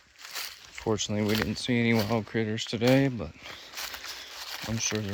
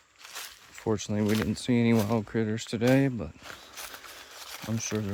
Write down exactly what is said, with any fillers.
Fortunately, we didn't see any wild critters today, but I'm sure there